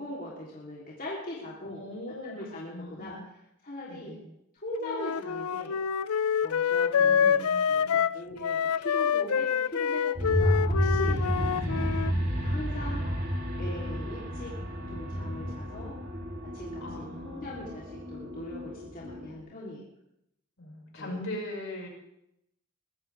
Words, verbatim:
좋은 것 같아요 저는. 그러니까 짧게 자고 늦잠을 오 자는 것보다 아 차라리 네네네. 통잠을 자는 게 더 저한테는 그 몸의 그 피로도 회복 피로 회복도가 확실히 다른 것 같아요. 항상 예 일찍 좀 잠을 자서 아침까지 통잠을 아. 잘 수 있도록 노력을 진짜 많이 하는 편이에요. 어 네. 잠들